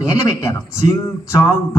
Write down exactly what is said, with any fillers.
పేర్లు పెట్టారు. చింగ్ చాంగ్